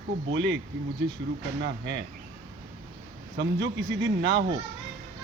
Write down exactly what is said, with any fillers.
को बोले कि मुझे शुरू करना है, समझो किसी दिन ना हो